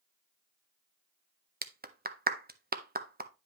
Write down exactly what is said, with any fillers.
(no speech)